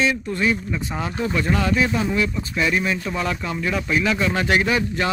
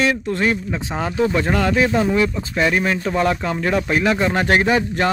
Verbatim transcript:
ਤੁਸੀਂ ਨੁਕਸਾਨ ਤੋਂ ਬਚਣਾ ਤੇ ਤੁਹਾਨੂੰ ਇਹ ਐਕਸਪੈਰੀਮੈਂਟ ਵਾਲਾ ਕੰਮ ਜਿਹੜਾ ਪਹਿਲਾਂ ਕਰਨਾ ਚਾਹੀਦਾ ਜਾਂ